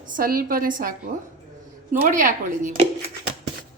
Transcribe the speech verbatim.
ಸ್ವಲ್ಪನೇ ಸಾಕು, ನೋಡಿ ಹಾಕೊಳ್ಳಿ ನೀವು.